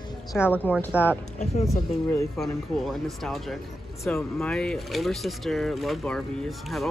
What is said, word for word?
So I gotta look more into that. I found something really fun and cool and nostalgic. So my older sister loved Barbies, had all